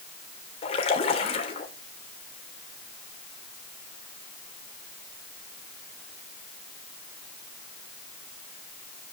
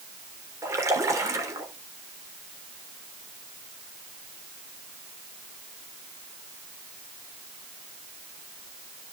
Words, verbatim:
(no speech)